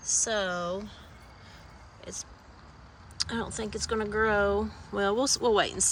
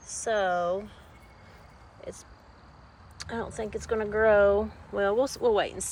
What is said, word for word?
So it's, I don't think it's gonna grow. Well, we'll, we'll wait and see.